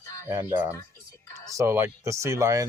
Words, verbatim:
And um, so like the sea lion